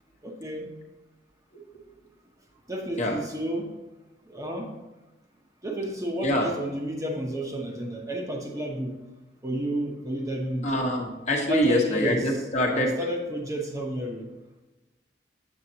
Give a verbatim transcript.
Okay, definitely. Yeah, So, uh, definitely. So, what next yeah. on the media consumption agenda? Any particular book for you for you diving into? Uh, actually, yes. Started Like I just Yes. I started. started Project Hail Mary.